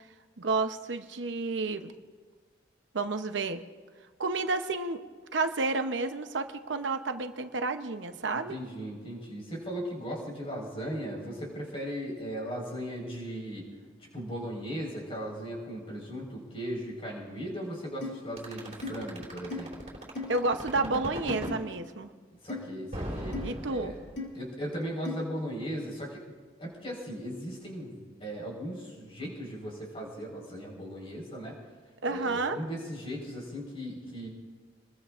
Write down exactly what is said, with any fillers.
Gosto de, vamos ver, comida assim caseira mesmo, só que quando ela tá bem temperadinha, sabe? Entendi. Você falou que gosta de lasanha. Você prefere é, lasanha de tipo bolonhesa, aquela lasanha com presunto, queijo e carne moída, ou você gosta de lasanha de frango, por exemplo? Eu gosto da bolonhesa mesmo. Saquei, E saquei. tu? É, eu, eu também gosto da bolonhesa, só que é porque assim, existem é, alguns jeitos de você fazer a lasanha bolonhesa, né? É, Aham. um desses jeitos assim que, que